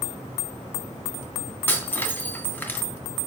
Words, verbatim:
(no speech)